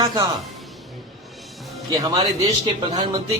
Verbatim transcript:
कहा कि हमारे देश के प्रधानमंत्री